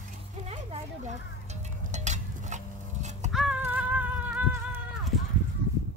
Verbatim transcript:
Cái này lại được được.